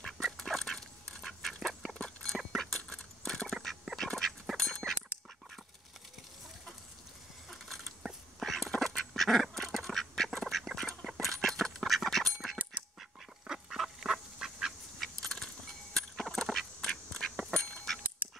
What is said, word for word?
(no speech)